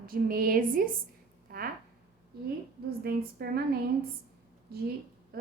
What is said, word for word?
de meses, tá? E dos dentes permanentes de